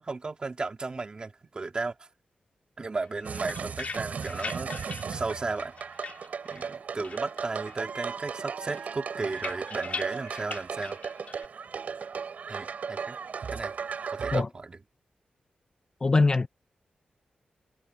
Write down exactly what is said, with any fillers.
Không có quan trọng trong ngành ngành của tụi tao, nhưng mà bên mày contact tao, kiểu, nó sâu xa vậy. Từ cái bắt tay tới cái cách sắp xếp cookie rồi bàn ghế làm sao, làm sao. Hay hay phết, cái này có thể Ủa? học hỏi được. Ủa bên ngành